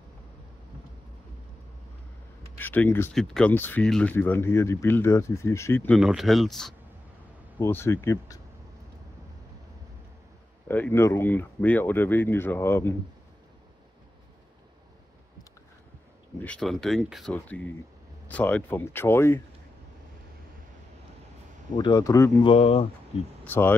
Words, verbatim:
Ich denke, es gibt ganz viele, die werden hier die Bilder, die verschiedenen Hotels, wo es hier gibt, Erinnerungen mehr oder weniger haben. Wenn ich dran denke, so die Zeit vom Joy, wo da drüben war, die Zeit